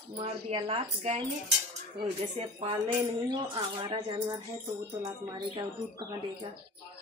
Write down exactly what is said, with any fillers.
मार दिया लात गाय ने। तो जैसे पाले नहीं हो, आवारा जानवर है तो वो तो लात मारेगा, दूध कहाँ देगा।